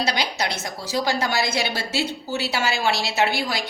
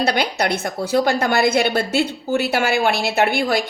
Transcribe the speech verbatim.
તમે તળી શકો છો। પણ તમારે જ્યારે બધી જ પૂરી તમારે વણીને તળવી હોય